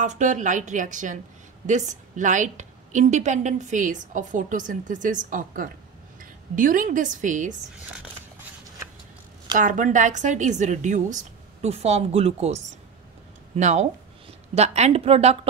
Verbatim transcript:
After light reaction, this light independent phase of photosynthesis occurs. During this phase, carbon dioxide is reduced to form glucose. Now, the end product